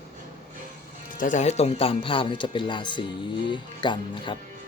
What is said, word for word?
ถ้าจะให้ตรงตามภาพนี่จะเป็นราศีกันนะครับ